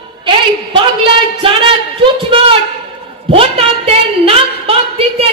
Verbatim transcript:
এই বাংলায় যারা টুটলট ভোটারদের নাক বাদ দিতে